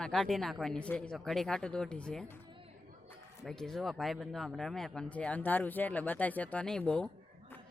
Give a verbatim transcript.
કાઢી નાખવાની છે. તો ઘડી ખાટું દોઢી છે. બાકી જો ભાઈ બંધો આમ રમે પણ છે. અંધારું છે એટલે બતાવી છે તો નહીં બહુ.